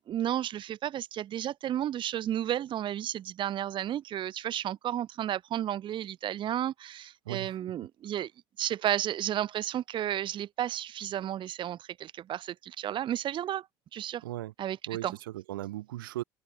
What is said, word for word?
Non, je le fais pas parce qu'il y a déjà tellement de choses nouvelles dans ma vie ces dix dernières années que, tu vois, je suis encore en train d'apprendre l'anglais et l'italien. Ouais. Hem, il y a je sais pas, j'ai j'ai l'impression que je l'ai pas suffisamment laissé rentrer quelque part cette culture-là, mais ça viendra, je suis sûre, Ouais. avec le Oui, c'est temps. sûr que quand on a beaucoup de choses